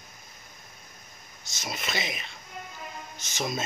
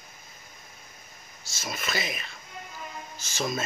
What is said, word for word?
son frère, son ami.